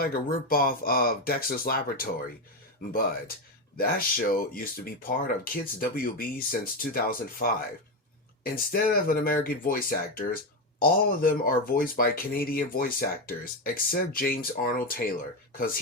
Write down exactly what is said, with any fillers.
like a ripoff of Dexter's Laboratory, but that show used to be part of Kids W B since two thousand five. Instead of an American voice actors, all of them are voiced by Canadian voice actors, except James Arnold Taylor, because